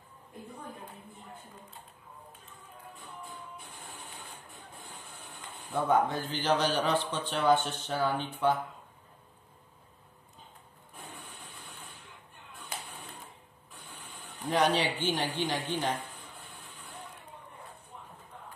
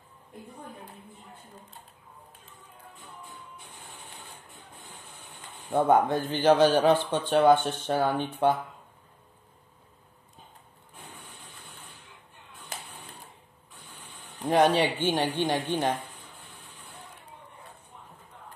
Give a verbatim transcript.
এই তো হয় Dobra, więc widzowie, rozpoczęła się strzelanitwa. Nie, nie, ginę, ginę, ginę.